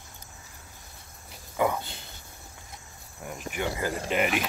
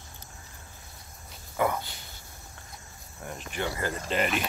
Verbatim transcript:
Oh, there's Jugheaded Daddy.